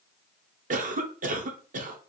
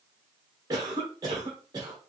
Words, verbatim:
(no speech)